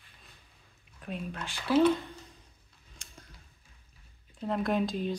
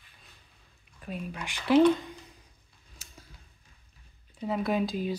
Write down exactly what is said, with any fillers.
clean brush tool. Then I'm going to use